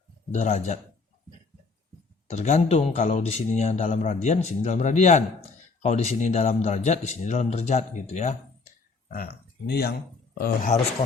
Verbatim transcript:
derajat. Tergantung, kalau di sininya dalam radian, di sini dalam radian. Kalau di sini dalam derajat, di sini dalam derajat gitu ya. Nah, ini yang e, harus